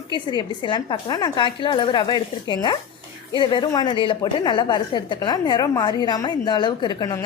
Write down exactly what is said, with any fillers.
கேசரி எப்படி செய்யலான்னு பார்க்கலாம். நான் கால் கிலோ அளவு ரவை எடுத்துருக்கேங்க. இதை வெறும் வானலியில் போட்டு நல்லா வறுத்து எடுத்துக்கலாம். நிறம் மாறிடாமல் இந்த அளவுக்கு இருக்கணுங்க.